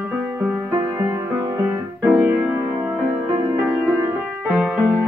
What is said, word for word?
(no speech)